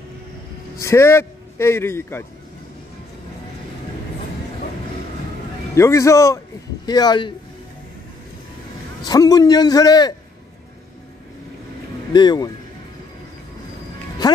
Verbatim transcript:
색에 이르기까지 여기서 해야 할 삼 분 연설의 내용은